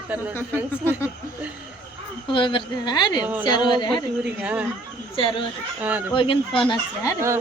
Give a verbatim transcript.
Friends ಹೋಗಿ ಬರ್ತೀವಿ. ಹಾಂ ರೀ ಹೋಗಿನ ಫೋನ್ ಹಚ್ಚಿ